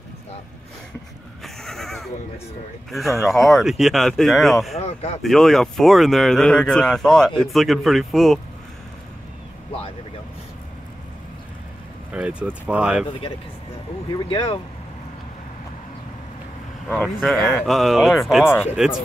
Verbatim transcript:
Stop. These ones are hard. Yeah, they, Damn. They, you only got four in there. They're bigger than I thought. It's looking pretty full. Live, here we go. Alright, so that's five. I'm get it the, ooh, here we go. Oh, shit. Uh oh, it's, it's, it's